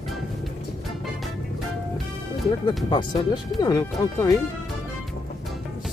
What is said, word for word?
Será que dá pra passar? Acho que dá, né? O carro tá indo.